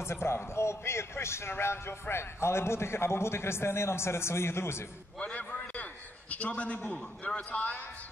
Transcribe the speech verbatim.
це правда. Але бути, або бути християнином серед своїх друзів. Що би не було.